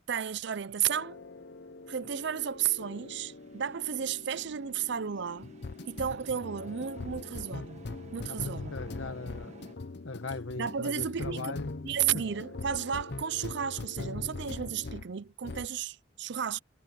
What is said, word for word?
tens orientação, portanto tens várias opções, dá para fazer as festas de aniversário lá, então tem um valor muito, muito razoável. Muito razoável. A raiva dá para fazeres o piquenique e a seguir fazes lá com churrasco, ou seja, não só tens as mesas de piquenique, como tens os churrascos.